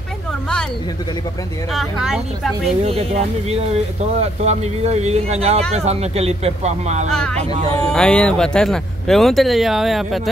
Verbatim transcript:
Es normal. Siento que Lipa aprendiera. Ajá, Lipa aprendiera. Yo digo que toda mi vida, toda, toda mi vida he vivido engañado, engañado pensando que Lipa es pasmado. Ay, Ahí viene Paterna. Pregúntele ya a ver a Paterna.